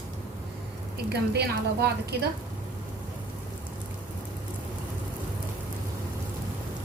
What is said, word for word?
الجنبين على بعض كده.